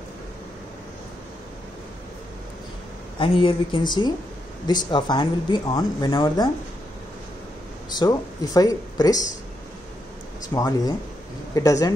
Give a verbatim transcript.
And here we can see this uh, fan will be on whenever the, so if I press small a, it doesn't